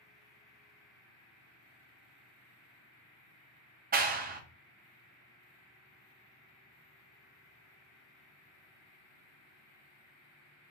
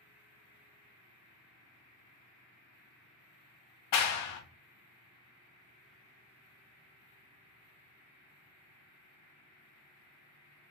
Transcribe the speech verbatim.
(no speech)